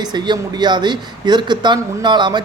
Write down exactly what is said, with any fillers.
செய்ய முடியாது. இதற்குத்தான் முன்னாள் அமைச்சர்